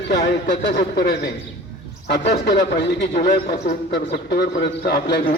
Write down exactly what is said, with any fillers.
आहे त्याच्या शेतकऱ्याने अभ्यास केला पाहिजे की जुलै पासून तर सप्टेंबर पर्यंत आपल्या